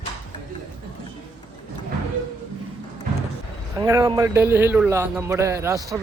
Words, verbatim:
അങ്ങനെ നമ്മൾ ഡൽഹിയിലുള്ള നമ്മുടെ രാഷ്ട്രപതി